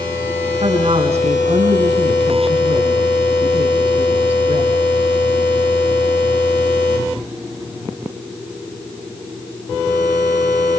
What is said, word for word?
As analysis gave unrelenting attention to everything, the angels began to rest.